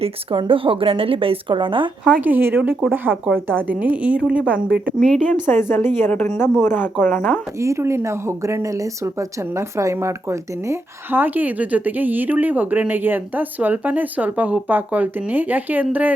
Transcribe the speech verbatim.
ತಿಕ್ಸ್ಕೊಂಡು ಒಗ್ಗರಣೆಯಲ್ಲಿ ಬೇಯಿಸ್ಕೊಳ್ಳೋಣ. ಹಾಗೆ ಈರುಳ್ಳಿ ಕೂಡ ಹಾಕೊಳ್ತಾ ಇದ್ದೀನಿ. ಈರುಳ್ಳಿ ಬಂದ್ಬಿಟ್ಟು ಮೀಡಿಯಂ ಸೈಜ್ ಅಲ್ಲಿ ಎರಡರಿಂದ ಮೂರು ಹಾಕೊಳ್ಳೋಣ. ಈರುಳ್ಳಿನ ಒಗ್ಗರಣೆಲೆ ಸ್ವಲ್ಪ ಚೆನ್ನಾಗಿ ಫ್ರೈ ಮಾಡ್ಕೊಳ್ತೀನಿ. ಹಾಗೆ ಇದ್ರ ಜೊತೆಗೆ ಈರುಳ್ಳಿ ಒಗ್ಗರಣೆಗೆ ಅಂತ ಸ್ವಲ್ಪನೇ ಸ್ವಲ್ಪ ಉಪ್ಪು ಹಾಕೊಳ್ತೀನಿ. ಯಾಕೆ ಅಂದ್ರೆ